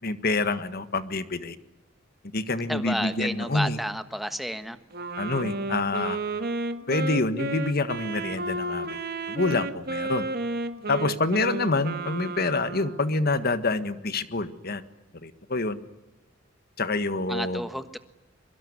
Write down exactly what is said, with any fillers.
may perang ano, pambibili. Hindi kami Sabagay nabibigyan 'no, noon, eh. bata ka pa kasi 'no? Ano, eh, ah, puwede 'yun, yung bibigyan kaming meryenda ng aming magulang kung meron. Tapos 'pag meron naman, 'pag may pera, 'yun 'pag yung nadadaan yung fishball, 'yan paborito ko 'yun. Tsaka Mga yung tuhog, tu